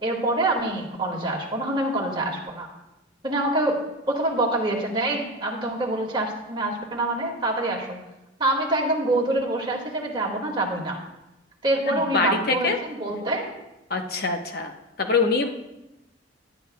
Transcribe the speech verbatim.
এরপরে আমি কলেজে আসবো, না হলে আমি কলেজে আসবো না। তিনি আমাকে প্রথমে বকা দিয়েছেন যে, "এই, আমি তোমাকে বলেছি আসতে, তুমি আসবে না মানে তাড়াতাড়ি আসো।" তা আমি তো একদম গো ধরে বসে আছি যে আমি যাবো না, যাবোই না। তো তা এরপরে উনি বাড়ি বাধ্য থেকে? হয়েছেন বলতে। আচ্ছা আচ্ছা, তারপরে উনি